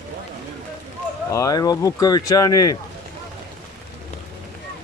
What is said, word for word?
Ajmo Bukovičani!